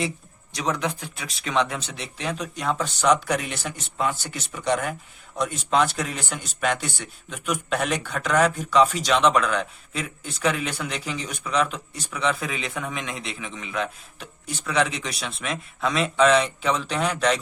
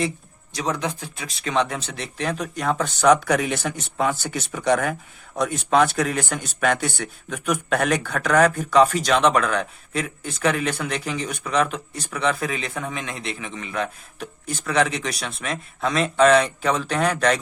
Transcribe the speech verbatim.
एक जबरदस्त ट्रिक्स के माध्यम से देखते हैं। तो यहाँ पर सात का रिलेशन इस पांच से किस प्रकार है और इस पांच का रिलेशन इस पैंतीस से। दोस्तों पहले घट रहा है फिर काफी ज्यादा बढ़ रहा है, फिर इसका रिलेशन देखेंगे उस प्रकार, तो इस प्रकार से रिलेशन हमें नहीं देखने को मिल रहा है। तो इस प्रकार के क्वेश्चंस में हमें आ, क्या बोलते हैं डायगोनल